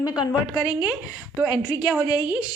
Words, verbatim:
में कन्वर्ट करेंगे तो एंट्री क्या हो जाएगी,